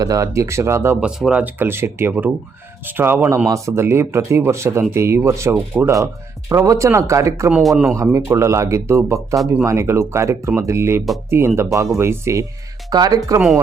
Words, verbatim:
ಅಧ್ಯಕ್ಷರಾದ ಬಸವರಾಜ್ ಕಲ್ಶೆಟ್ಟಿ ಅವರು ಶ್ರಾವಣ ಮಾಸದಲ್ಲಿ ಪ್ರತಿ ವರ್ಷದಂತೆ ಈ ವರ್ಷವೂ ಕೂಡ ಪ್ರವಚನ ಕಾರ್ಯಕ್ರಮವನ್ನು ಹಮ್ಮಿಕೊಳ್ಳಲಾಗಿದ್ದು, ಭಕ್ತಾಭಿಮಾನಿಗಳು ಕಾರ್ಯಕ್ರಮದಲ್ಲಿ ಭಕ್ತಿಯಿಂದ ಭಾಗವಹಿಸಿ ಕಾರ್ಯಕ್ರಮವನ್ನು